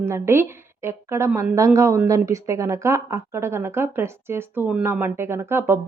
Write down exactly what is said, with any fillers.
ఉందండి. ఎక్కడ మందంగా ఉందనిపిస్తే కనుక అక్కడ కనుక ప్రెస్ చేస్తూ ఉన్నామంటే కనుక బబ్